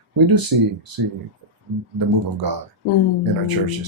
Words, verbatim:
we do see see the move of God mm. in our churches.